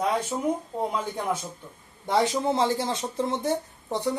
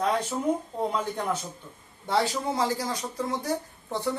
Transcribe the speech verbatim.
দায়সমূহ ও মালিকানা সত্ত্ব। দায়সমূহ মালিকানা সত্ত্বের মধ্যে প্রথমে